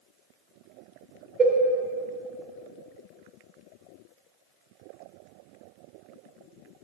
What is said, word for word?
(no speech)